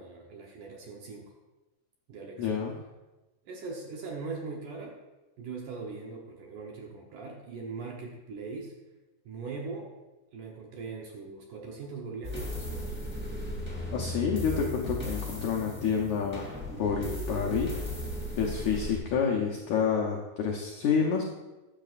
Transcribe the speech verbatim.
a la generación cinco de Alexa. Ya. Esa, es, esa no es muy cara. Yo he estado viendo porque igual me quiero comprar. Y en Marketplace, nuevo, lo encontré en sus cuatrocientos bolivianos. ¿Ah, sí? Yo te cuento que encontré una tienda por Pavi. Es física y está tres, sí, más